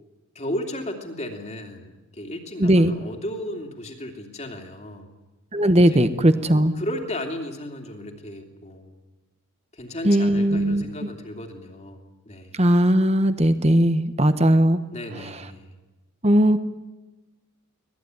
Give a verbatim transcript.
겨울철 같은 때는 이렇게 일찍 나가면 네. 어두운 도시들도 있잖아요. 아 네네. 이제 그렇죠. 그럴 때 아닌 이상은 좀 이렇게 뭐 '괜찮지 않을까.' 이런 음. 생각은 들거든요. 네. 아 네네. 맞아요. 네네네. 어.